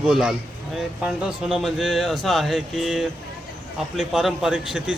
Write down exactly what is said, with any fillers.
बोलाल? पांढरा सोना म्हणजे असं आहे की आपली पारंपरिक शेती